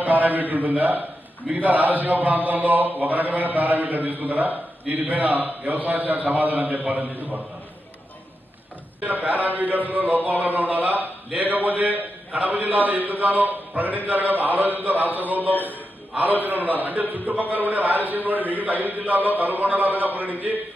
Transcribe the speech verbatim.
Parameter ఉంటుందా, మిగతా రాయలసీమ ప్రాంతంలో ఒక రకమైన పారామీటర్ తీసుకుంటారా? దీనిపైన వ్యవసాయ శాఖ సమాధానం చెప్పాలని చెప్పి పడతారు. పారామీటర్స్ లో లోపాలను ఉండాలా, లేకపోతే కడప జిల్లాలో ఎందుకనో ప్రకటించాలి కదా ఆలోచనతో రాష్ట్ర ప్రభుత్వం ఆలోచన ఉండాలి. అంటే చుట్టుపక్కల ఉండే రాయలసీమలోని మిగతా ఐదు జిల్లాల్లో కనుగొండాలుగా పరిగణించి